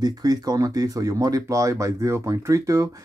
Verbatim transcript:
decrease coordinates, so you multiply by zero point three two,